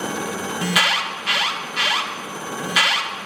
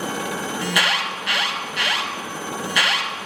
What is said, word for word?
(no speech)